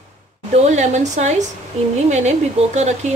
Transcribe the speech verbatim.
दो lemon size इमली मैंने भिगो कर रखी